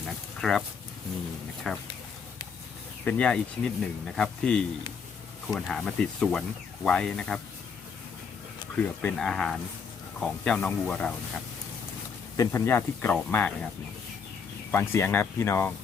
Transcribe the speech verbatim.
นะครับนี่นะครับเป็นหญ้าอีกชนิดหนึ่งนะครับที่ควรหามาติดสวนไว้นะครับเพื่อเป็นอาหารของเจ้าน้องวัวเรานะครับเป็นพันธุ์หญ้าที่กรอบมากนะครับฟังเสียงนะพี่น้อง